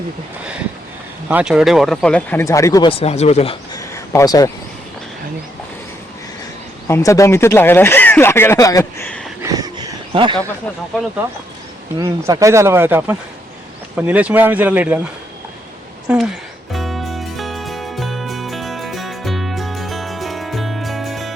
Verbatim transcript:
हा छोटे वॉटरफॉल आहे आणि झाडी खूप असते आजूबाजूला पावसाळ्यात. आमचा दम इथेच लागायला लागायला लागेल. हा झोपण होतं सकाळी झालं पाहिजे आपण, पण निलेशमुळे आम्ही जरा लेट झालो.